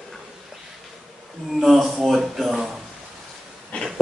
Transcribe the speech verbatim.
nakhoda